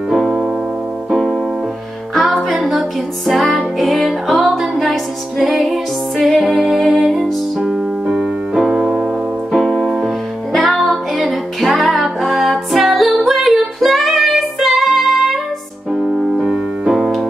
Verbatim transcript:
I've been looking sad in all the nicest places. Now I'm in a cab, I tell them where your place is.